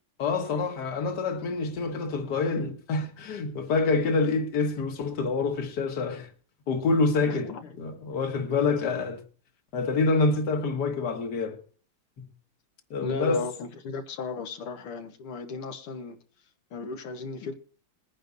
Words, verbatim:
اه صراحة أنا طلعت مني شتيمة كده تلقائيا. فجأة كده لقيت اسمي وصورة العمر في الشاشة وكله ساكت. واخد بالك؟ آه، اتاريني أنا نسيت أقفل المايك بعد الغياب. لا لا، هو بس كان في حاجات صعبة الصراحة، يعني في معيدين أصلا ما بيبقوش عايزين يفيدوا